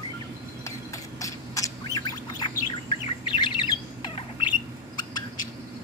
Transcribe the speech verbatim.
(no speech)